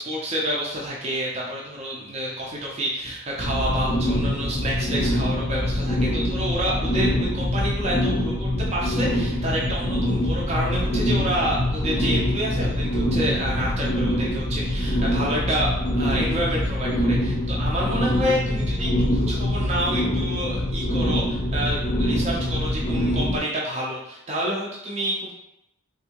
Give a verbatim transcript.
স্পোর্টসের ব্যবস্থা থাকে, তারপরে ধরো কফি টফি খাওয়া বা হচ্ছে অন্যান্য স্ন্যাক্স ট্যাক্স খাওয়ার ব্যবস্থা থাকে। তো ধরো ওরা ওদের ওই কোম্পানিগুলো এত গ্রো করতে পারছে, তার একটা অন্যতম বড় কারণ হচ্ছে যে ওরা ওদের যে এমপ্লয়ি আছে ওদেরকে হচ্ছে নার্চার করে, ওদেরকে হচ্ছে ভালো একটা এনভায়রনমেন্ট প্রোভাইড করে। তো আমার মনে হয় তুমি যদি একটু খোঁজখবর নাও, একটু ই করো, রিসার্চ করো যে কোন কোম্পানিটা ভালো, তাহলে হয়তো তুমি